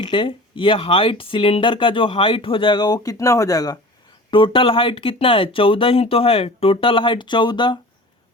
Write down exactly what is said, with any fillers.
ये height cylinder का जो हाइट हो जाएगा वो कितना हो जाएगा, टोटल हाइट कितना है चौदह ही तो है, टोटल हाइट चौदह